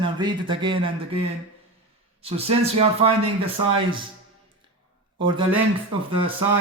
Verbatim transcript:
and read it again and again. So since we are finding the size or the length of the side